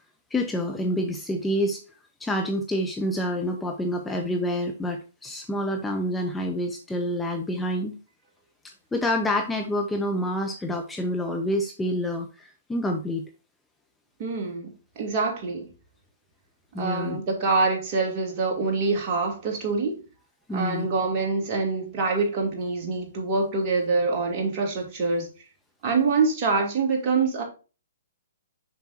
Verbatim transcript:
future. In big cities, charging stations are you know popping up everywhere, but smaller towns and highways still lag behind. Without that network, you know, mass adoption will always feel uh, incomplete. Hmm, exactly. Yeah. Um, the car itself is the only half the story, and Mm. governments and private companies need to work together on infrastructures. And once charging becomes a